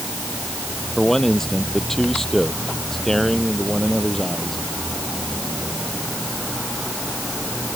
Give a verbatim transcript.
For one instant, the two stood, staring into one another's eyes.